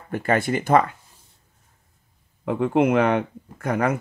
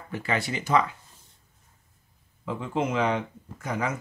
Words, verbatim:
được cài trên điện thoại. Và cuối cùng là khả năng